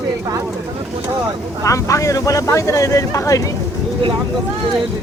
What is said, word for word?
পাখির উপরে পাখিতে পাকাইনি